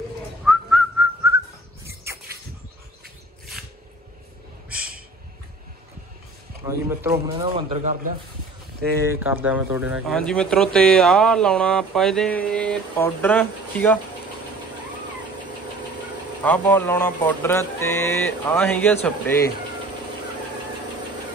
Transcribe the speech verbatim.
हाँ जी मित्रों हुणे ना अंदर करदा ते करदा मैं तुहाडे नाल। हाँ जी मित्रों ते आ लाउणा आपां इहदे पाउडर ठीक आ, आ लाउणा पाउडर ते आ हैगी स्प्रे।